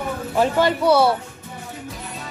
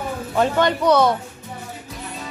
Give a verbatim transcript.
অল্প অল্প